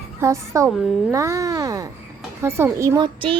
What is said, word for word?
ผสมหน้าผสมอีโมจิ